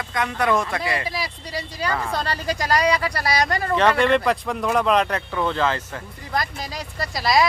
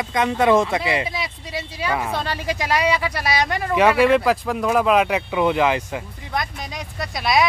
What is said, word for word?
का अंतर हो सके। इतने एक्सपीरियंस नहीं है, सोनालिका चलाया या कर चलाया मैंने, क्योंकि भी पचपन थोड़ा बड़ा ट्रैक्टर हो जाए इससे। दूसरी बात मैंने इसका चलाया